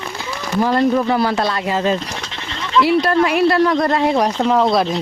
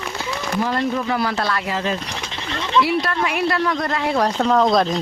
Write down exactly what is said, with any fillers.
मलाई नि रोप्न मन त लाग्यो। इन्टरमा इन्टरमा गएर राखेको भए जस्तो म उ गरिदिन्छु।